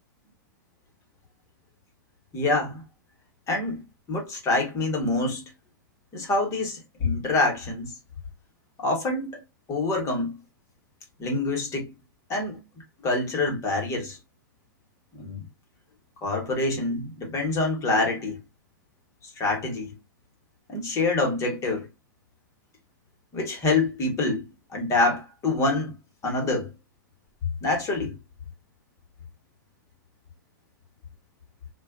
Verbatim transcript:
Yeah, and what strike me the most is how these interactions often overcome linguistic and cultural barriers. Mm, Cooperation depends on clarity, strategy, and shared objective, which help people adapt to one another naturally.